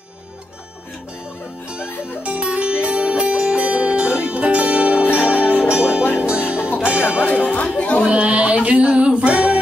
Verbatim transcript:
Why do